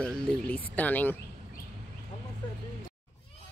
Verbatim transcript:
Absolutely stunning.